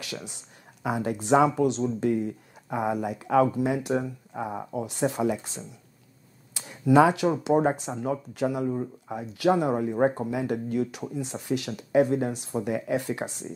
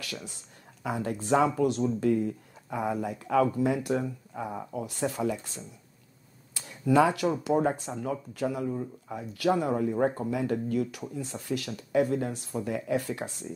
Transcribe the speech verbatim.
actions. And examples would be uh, like Augmentin uh, or Cephalexin. Natural products are not generally, uh, generally recommended due to insufficient evidence for their efficacy.